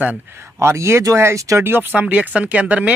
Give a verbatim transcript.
reaction, और ये जो है स्टडी ऑफ सम रिएक्शन के अंदर में